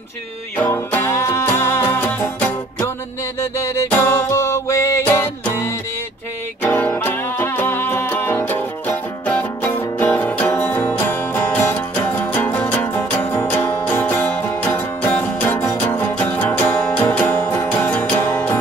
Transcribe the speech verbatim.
To your mind, gonna never let it go away and let it take your mind.